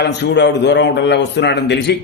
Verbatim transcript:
శివుడు ఆవిడ దూరం అవటంలా వస్తున్నాడని తెలిసి